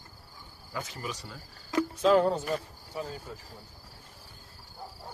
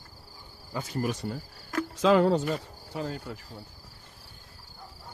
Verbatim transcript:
Адски мръсен, не? Оставяме го на земята. Това не ни пречи в момента.